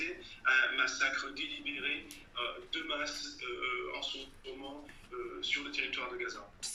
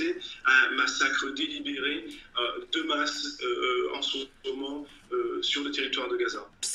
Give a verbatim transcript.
un massacre délibéré euh, de masse euh, en ce moment euh, sur le territoire de Gaza.